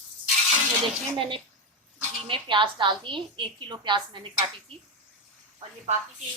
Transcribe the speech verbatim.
तो देखिए मैंने घी में प्याज डाल दिए, एक किलो प्याज मैंने काटी थी और ये बाकी के